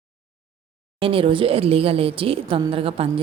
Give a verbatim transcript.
నేను ఈరోజు ఎర్లీగా లేచి తొందరగా పని